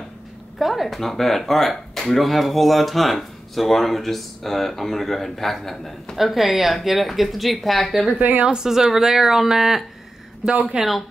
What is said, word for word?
Got it. Not bad. All right, we don't have a whole lot of time, so why don't we just? Uh, I'm gonna go ahead and pack that then. Okay, yeah. Get it. Get the Jeep packed. Everything else is over there on that dog kennel.